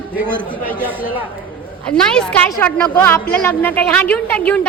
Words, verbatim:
वरती पाहिजे आपल्याला. नाही स्काय शॉट नको, आपलं लग्न काही. हा घेऊन टाक घेऊन टाक.